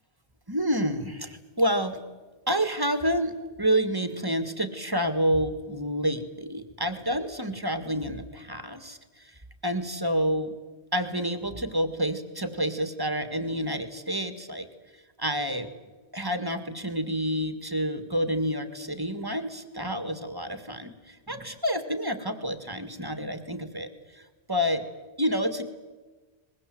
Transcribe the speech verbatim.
Hmm. Well, I haven't really made plans to travel lately. I've done some traveling in the past, and so I've been able to go place to places that are in the United States. Like I had an opportunity to go to New York City once. That was a lot of fun. Actually, I've been there a couple of times now that I think of it. But you know, it's